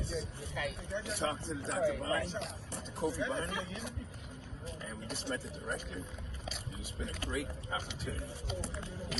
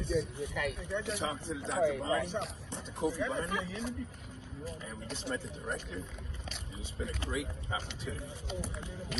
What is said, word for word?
Talked to the Doctor Bonnie, Doctor Kofi Bonnie, and we just met the director, and it's been a great opportunity.